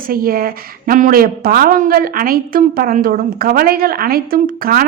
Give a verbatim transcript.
செய்ய நம்முடைய பாவங்கள் அனைத்தும் பறந்தோடும், கவலைகள் அனைத்தும் காண